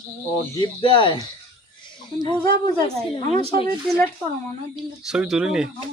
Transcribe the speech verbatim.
ও gift দেয় বোঝা বোঝা যায় আমার সবই ডিলিট করো মানে ডিলিট ছবি তুলিনি